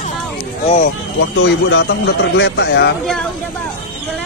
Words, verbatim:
Oh, waktu ibu datang udah tergeletak ya? Udah, udah, Bang.